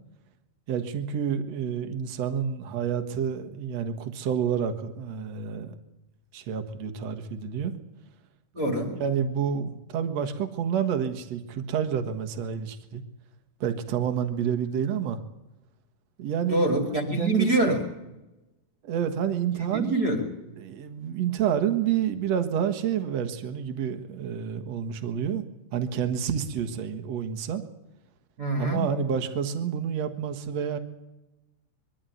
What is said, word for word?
Ya çünkü e, insanın hayatı yani kutsal olarak e, şey yapılıyor, tarif ediliyor. Doğru. Yani bu tabii başka konularla da işte kürtajla da mesela ilişkili. Belki tamamen birebir değil ama yani Doğru. Yani bildiğimi kendisi biliyorum. evet hani intihar Bildiğimi biliyorum. e, intiharın bir biraz daha şey versiyonu gibi e, olmuş oluyor. Hani kendisi istiyorsa o insan Hı ama hı. hani başkasının bunu yapması veya